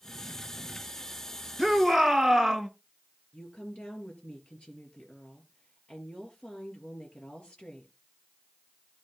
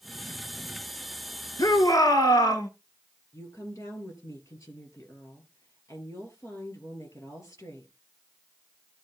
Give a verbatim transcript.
Hoo-ah! You come down with me, continued the Earl, and you'll find we'll make it all straight.